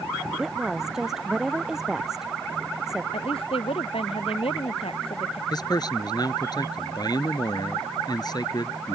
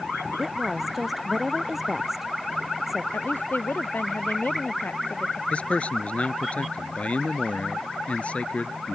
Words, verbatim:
It was just whatever is best. So at least they would have been had they made an attempt to protect. This person is now protected by immemorial and sacred